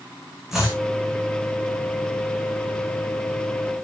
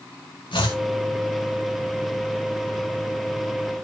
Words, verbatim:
(no speech)